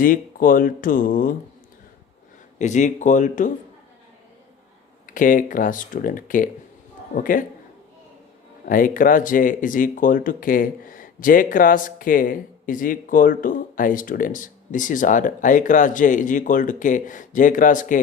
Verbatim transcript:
equal to is equal to k cross student k. Okay, I cross j is equal to k, j cross k is equal to I students. This is order. I cross j is equal to k, j cross k